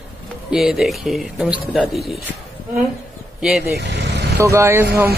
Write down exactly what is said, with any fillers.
ये देखिए, नमस्ते दादी जी। ये देखिए। तो गाइस हम